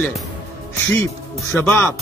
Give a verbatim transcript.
الشيب والشباب